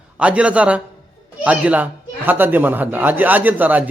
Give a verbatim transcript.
आजीला चारा, आजीला हातात दे म्हणा हात, आजी आजीला चारा आजी